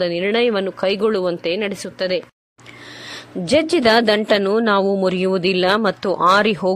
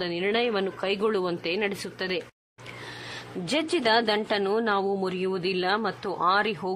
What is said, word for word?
ನಿರ್ಣಯವನ್ನು ಕೈಗೊಳ್ಳುವಂತೆ ನಡೆಸುತ್ತದೆ. ಜಜ್ಜಿದ ದಂಟನ್ನು ನಾವು ಮುರಿಯುವುದಿಲ್ಲ ಮತ್ತು ಆರಿ